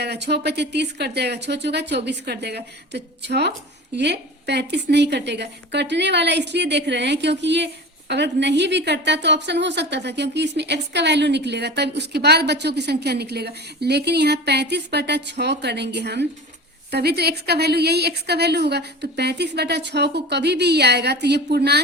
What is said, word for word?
छः पचे तीस कट जाएगा, छः चौका चौबीस कट जाएगा, तो छः ये पैंतीस नहीं कटेगा। कटने वाला इसलिए देख रहे हैं क्योंकि ये अगर नहीं भी कटता तो ऑप्शन हो सकता था, क्योंकि इसमें x का वैल्यू निकलेगा तब उसके बाद बच्चों की संख्या निकलेगा, लेकिन यहाँ पैंतीस बटा छः करेंगे हम तभी तो x का वैल्यू, यही x का वैल्यू होगा, तो पैंतीस बटा छः को कभी भी ये आएगा तो ये पूर्णांक